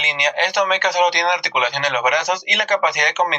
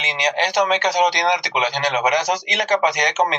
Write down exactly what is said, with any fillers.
línea, esta meca solo tiene articulación en los brazos y la capacidad de combinación